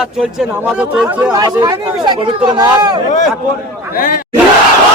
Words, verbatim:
চলছে, নামাজও চলছে, আমাদের পবিত্র মাস এখন